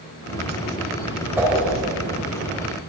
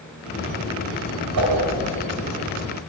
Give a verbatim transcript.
(no speech)